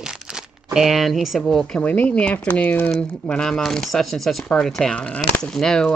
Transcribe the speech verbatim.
And he said, well, can we meet in the afternoon when I'm on such and such part of town? And I said, no,